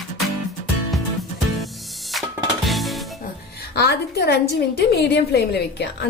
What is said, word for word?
ആദ്യത്തെ ഒരു അഞ്ച് മിനിറ്റ് മീഡിയം ഫ്ലെയിമിൽ വെക്കുക.